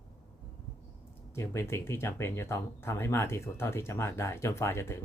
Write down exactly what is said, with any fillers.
จึงเป็นสิ่งที่จำเป็นจะต้องทำให้มากที่สุดเท่าที่จะมากได้จนฟ้าจะถึง